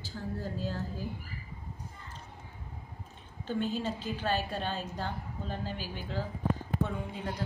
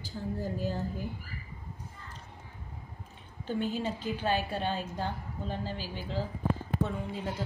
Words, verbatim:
छान झाली आहे। तुम्हीही नक्की ट्राय करा एकदा, मुलांना वेगवेगळं बनवून दिलं तर